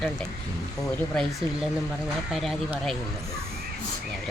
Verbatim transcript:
ഉണ്ട്. ഒരു പ്രൈസും ഇല്ലെന്നും പറഞ്ഞാൽ പരാതി പറയുന്നത്.